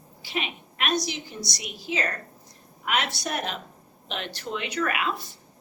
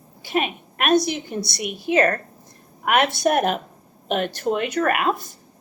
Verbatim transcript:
Okay, as you can see here, I've set up a toy giraffe